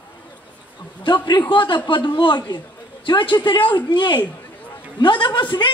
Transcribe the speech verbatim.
до прихода подмоги. Всего четырех дней. Но до последнего